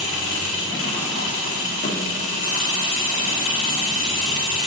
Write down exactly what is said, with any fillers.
(no speech)